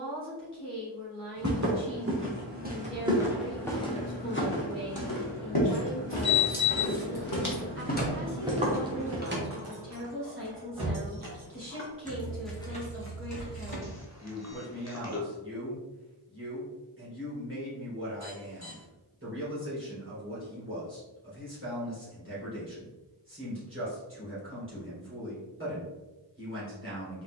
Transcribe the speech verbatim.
The walls of the cave were lined with cheese and dairy away in white colors. After passing the wandering night with terrible sights and sounds, the ship came to a place of great peril. You put me out. You, you, and you made me what I am. The realization of what he was, of his foulness and degradation, seemed just to have come to him fully, but he went down again.